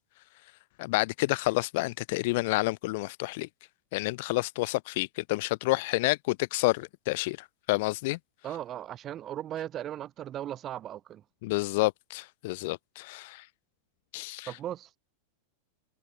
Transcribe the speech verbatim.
بعد كده خلاص بقى انت تقريبا العالم كله مفتوح ليك، لان انت خلاص اتوثق فيك، انت مش هتروح هناك وتكسر التأشيرة. فاهم قصدي؟ اه اه، عشان اوروبا هي تقريبا اكتر دولة صعبة او كده. بالظبط بالظبط. طب بص،